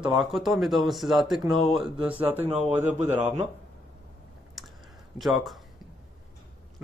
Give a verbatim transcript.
Ovako, to mi je da vam se zatekne ovo, da vam se zatekne ovo ovdje da bude ravno. Znači ovako.